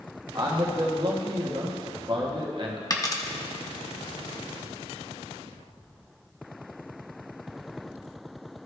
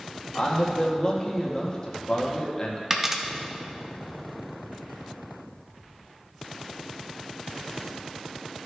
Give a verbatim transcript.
And if they're lucky enough to find it and